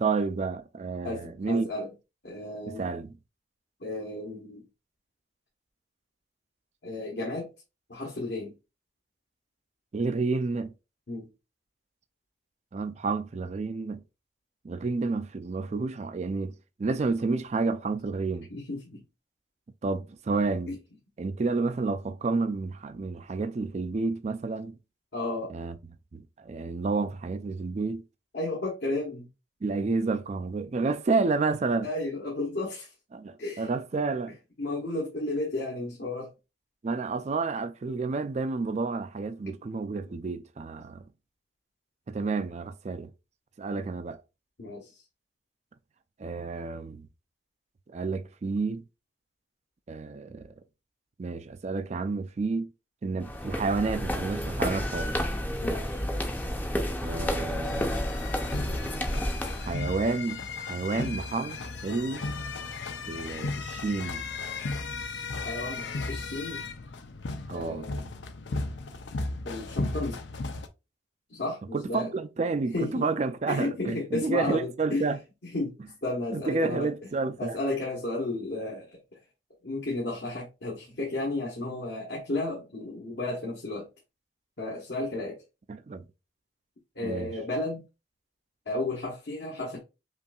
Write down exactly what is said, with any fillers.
طيب بقى أس- آه مين أسأل. آه، يسأل؟ آه، آه، جماد بحرف الغين. الغين. مم. كمان بحرف الغين. الغين ده ما في- ما فيهوش ح- يعني الناس ما بتسميش حاجة بحرف الغين. طب ثواني. يعني كده لو مثلا لو فكرنا من ح- من الحاجات اللي في البيت مثلا. اه، آه يعني ندور في الحاجات اللي في البيت. ايوه فكر يا ابني. الأجهزة الكهربائية، غسالة مثلا. ايوه بالظبط. غسالة. موجودة في كل بيت يعني مش حوار. ما أنا أصلا في الجامعات دايما بدور على حاجات بتكون موجودة في البيت ف... فتمام يا غسالة. أسألك أنا بقى. ماشي. آم، أسألك في آه، ماشي أسألك يا عم في في النب... في الحيوانات، بس بلاش في الحيوانات خالص. آه، حيوان حيوان بحرف ال... ال- الشين. حيوان بحرف الشين. اه. آه، الشمبانزي. صح كنت بفكر ولا؟ تاني كنت بفكر تاني انت كده اسمع خليت بس. السؤال سهل. استنى انت اسالك كده انا خليت بقى. السؤال سهل. اسالك انا سؤال آه، ممكن يضحكك يضحكك يعني عشان هو اكله وبلد في نفس الوقت. فالسؤال كالاتي. آه، ماشي. بلد اول حرف فيها حرف